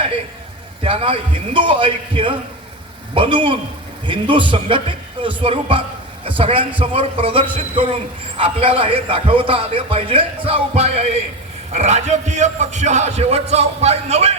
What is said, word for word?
त्यांना हिंदू ऐक्य बनवून हिंदू संघटित स्वरूपात सगळ्यांसमोर प्रदर्शित करून आपल्याला हे दाखवता आले पाहिजे. चा उपाय आहे. राजकीय पक्ष हा शेवटचा उपाय नव्हे.